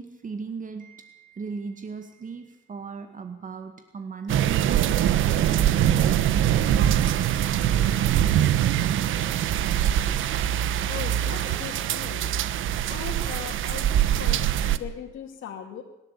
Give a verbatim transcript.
feeding it religiously for about a month. Oh, I did. I uh, I did try to get into sourdough,